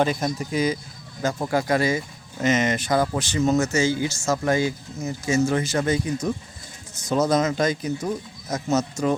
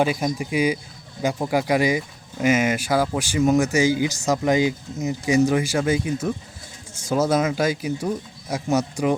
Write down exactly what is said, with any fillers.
আর এখান থেকে ব্যাপক আকারে সারা পশ্চিমবঙ্গেতে এই ইট সাপ্লাই কেন্দ্র হিসাবেই কিন্তু সোলা দানাটাই কিন্তু একমাত্র